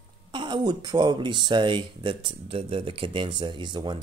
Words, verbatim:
I would probably say that the, the, the cadenza is the one